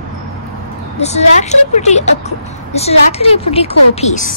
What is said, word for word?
This is actually pretty. Uh, this is actually a pretty cool piece.